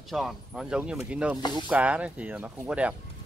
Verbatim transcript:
tròn, nó giống như mấy cái nơm đi hút cá đấy thì nó không có đẹp.